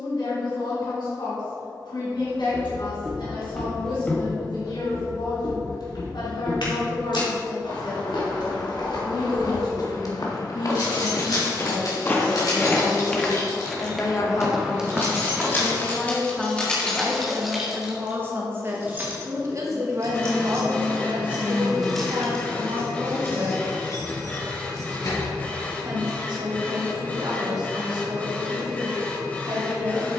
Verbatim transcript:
Soon there before comes Fox, creeping back to us, and I saw him whisper in the ear of the Warden, but heard not a word he said exactly. Only looking into me, he and my East Side eyes were on his lips, and my young heart on his knee, as the light comes, and I stand up in the hall sunset. Who is it riding about me there, swinging his hat, and not knowing where? And so came three others, and spoke to the three, held their